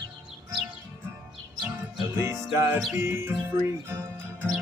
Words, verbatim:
At least I'd be free.